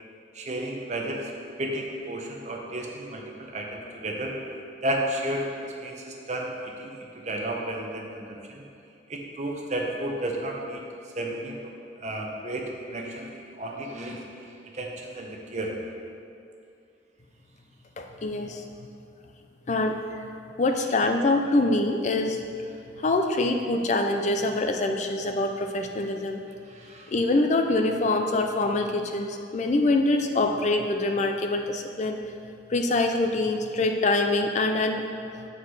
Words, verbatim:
sharing, whether it's splitting portions or tasting multiple items together. That shared experiences turn eating into dialogue rather than consumption. It proves that food does not need ceremony to uh, create connection, it only needs attention and the care. Yes. And what stands out to me is how street food challenges our assumptions about professionalism. Even without uniforms or formal kitchens, many vendors operate with remarkable discipline, precise routines, strict timing, and an